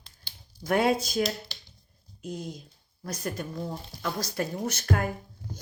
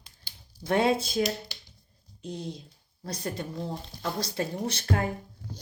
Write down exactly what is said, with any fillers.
вечір, і ми сидимо або з Танюшкою,